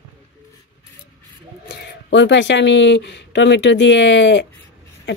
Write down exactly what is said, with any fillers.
ওই পাশে আমি টমেটো দিয়ে